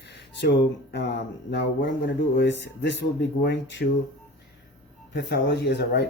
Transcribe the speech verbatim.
So um, now what I'm going to do is, this will be going to pathology as a right